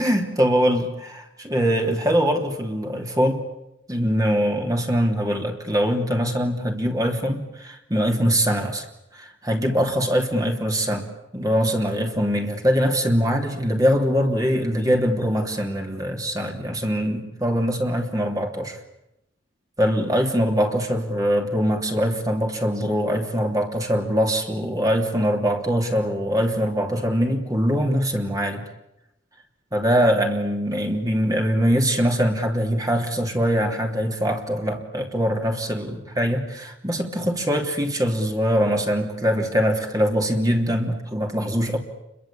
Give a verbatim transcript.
طب أقول آه، الحلو برضه في الآيفون إنه مثلا هقول لك لو أنت مثلا هتجيب آيفون من آيفون السنة مثلا، هتجيب أرخص آيفون من آيفون السنة اللي هو مثلا آيفون ميني، هتلاقي نفس المعالج اللي بياخده برضه إيه اللي جايب البرو ماكس من السنة دي، يعني مثلا فرضا مثلا آيفون أربعتاشر، فالايفون أربعتاشر برو ماكس وايفون أربعتاشر برو ايفون أربعتاشر بلس وايفون أربعتاشر وايفون أربعتاشر ميني كلهم نفس المعالج. فده يعني ما بي- ما بيميزش مثلا حد هيجيب حاجة رخيصة شوية عن حد هيدفع أكتر، لأ يعتبر نفس الحاجة، بس بتاخد شوية فيتشرز صغيرة، مثلا ممكن تلاقي في الكاميرا في اختلاف بسيط جدا ما تلاحظوش أصلا.